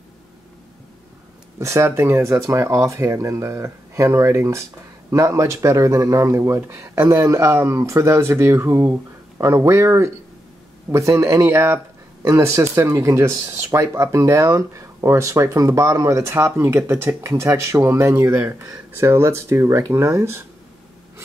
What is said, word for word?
The sad thing is that's my offhand and the handwriting's not much better than it normally would. And then um, for those of you who aren't aware, within any app in the system you can just swipe up and down or swipe from the bottom or the top and you get the t contextual menu there. So let's do recognize.